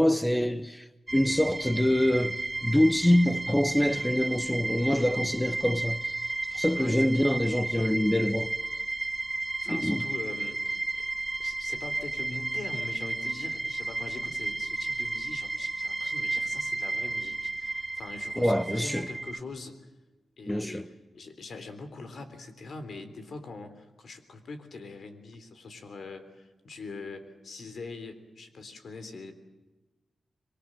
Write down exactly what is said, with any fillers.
C'est une sorte de d'outil pour transmettre une émotion. Moi, je la considère comme ça. C'est pour ça que j'aime bien les gens qui ont une belle voix. Enfin, surtout, euh, c'est pas peut-être le bon terme, mais j'ai envie de te dire, je sais pas, quand j'écoute ce, ce type de musique, genre, j'ai j'ai l'impression de me dire ça, c'est de la vraie musique. Enfin, je Ouais, ressens bien sûr, vraiment quelque chose bien sûr. et j'ai- j'ai- j'aime beaucoup le rap, et cetera. Mais des fois, quand, quand, je, quand je peux écouter les R and B, que ce soit sur euh, du euh, Cizay, je sais pas si tu connais, c'est